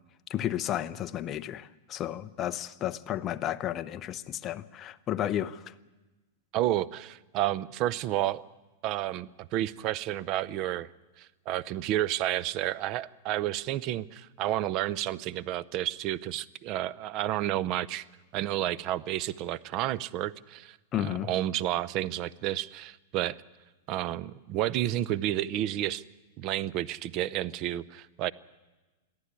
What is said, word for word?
computer science as my major. So that's that's part of my background and interest in STEM. What about you? Oh, um, first of all, um, a brief question about your uh, computer science there. I I was thinking I want to learn something about this too, because uh, I don't know much. I know like how basic electronics work, uh, Hmm. Ohm's law, things like this. But um, what do you think would be the easiest language to get into? Like